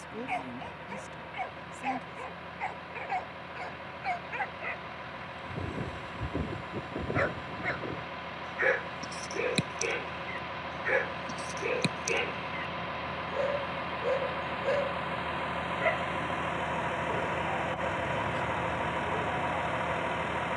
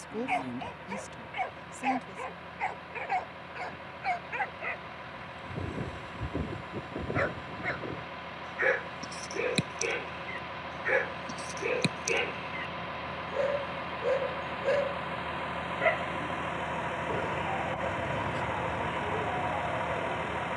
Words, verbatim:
Schofield, Eastern, Saint